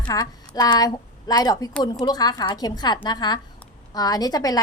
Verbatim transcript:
นะคะลายลายดอกพิกุลคุณลูกค้าขาเข็มขัดนะคะอ่าอันนี้จะเป็น